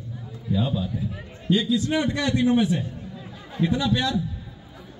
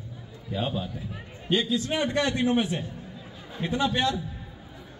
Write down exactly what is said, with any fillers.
क्या बात है, ये किसने अटकाया तीनों में से? इतना प्यार